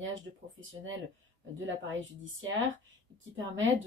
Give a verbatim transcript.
de professionnels de l'appareil judiciaire qui permet